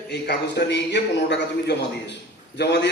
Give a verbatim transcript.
এই কাগজটা নিয়ে গিয়ে পনেরো টাকা তুমি জমা দিয়েছো, জমা দিয়ে